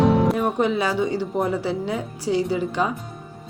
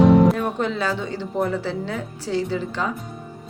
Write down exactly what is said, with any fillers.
നമുക്കെല്ലാതും ഇതുപോലെ തന്നെ ചെയ്തെടുക്കാം.